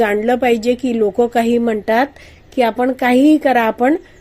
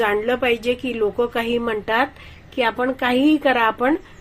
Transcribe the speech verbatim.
जाणलं पाहिजे की लोक काही म्हणतात की आपण काहीही करा, आपण